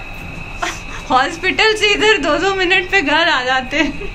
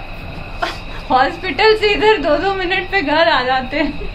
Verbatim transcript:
Hospital से इधर दो दो मिनट पे घर आ जाते हैं।